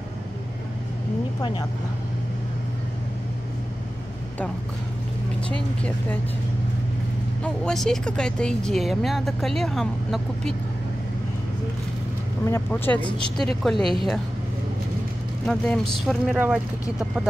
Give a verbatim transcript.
Непонятно. Так, печеньки опять. Ну, у вас есть какая-то идея? Мне надо коллегам накупить. У меня получается четыре коллеги. Надо им сформировать какие-то подарки.